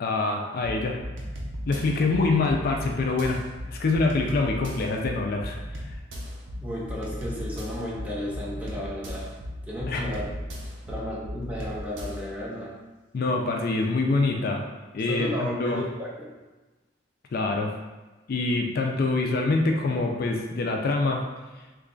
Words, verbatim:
a, a ella. La expliqué muy mal, parce, pero bueno, es que es una película muy compleja de Nolan. Uy, pero es que sí, suena muy interesante, la verdad. Tiene que ser trama, me dan ganas de verla. No, parce, es muy bonita. Eh, no, no, claro. Y tanto visualmente como pues de la trama,